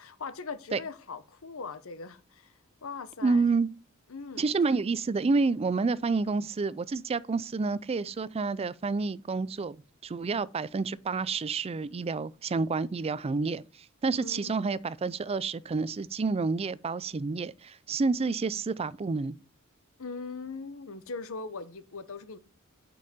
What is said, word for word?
哇，这个职位对，好酷啊！这个，哇塞，嗯，其嗯，实蛮有意思的，因为我们的翻译公司，我这家公司呢，可以说它的翻译工作主要百分之八十是医疗相关、医疗行业，但是其中还有百分之二十可能是金融业、保险业，甚至一些司法部门。嗯，就是说我一我都是给你。